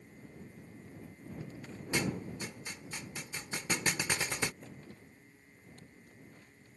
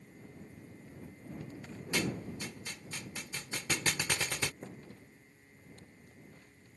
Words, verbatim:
(no speech)